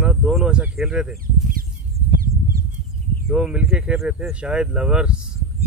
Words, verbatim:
दोनों ऐसा खेल रहे थे, दो मिलके खेल रहे थे, शायद लवर्स।